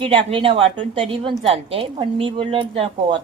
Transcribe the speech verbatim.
टाकली ना वाटून तरी पण चालते, पण मी बोललो नको